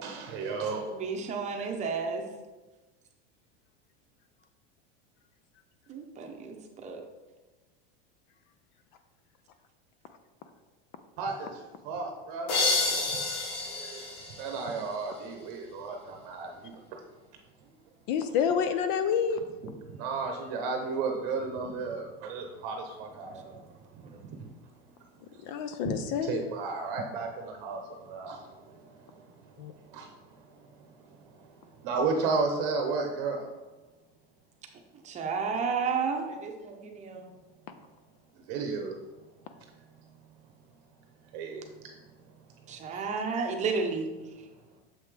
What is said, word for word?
Hey, yo. Be showing his ass. Funny as fuck. Hot as fuck, bro. That I uh, waiting on that. You still waiting on that weed? Nah, she just asked me what good is on there. But it's hot as fuck out. I was finna say. Take my right back in the house on that. Now, what y'all was saying, what girl? Child. This is a video. Video? Hey. Child. Literally.